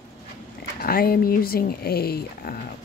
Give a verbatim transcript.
I am using a uh,